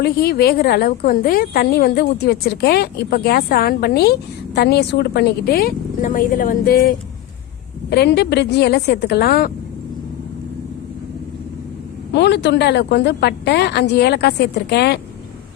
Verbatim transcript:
முழுகி வேகிற அளவுக்கு வந்து தண்ணி வந்து ஊற்றி வச்சிருக்கேன். இப்போ கேஸ் ஆன் பண்ணி தண்ணியை சூடு பண்ணிக்கிட்டு நம்ம இதில் வந்து ரெண்டு பிரிஞ்சி இலை சேர்த்துக்கலாம். மூணு துண்டு அளவுக்கு வந்து பட்டை, அஞ்சு ஏலக்காய் சேர்த்துருக்கேன்.